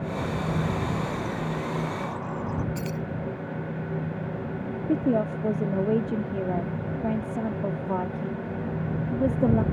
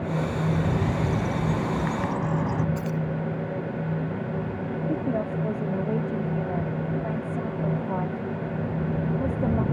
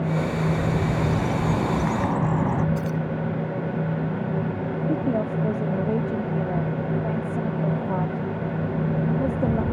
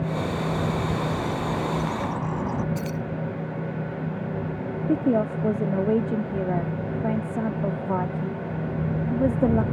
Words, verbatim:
Fritjof was a Norwegian hero, grandson of Vati. He was the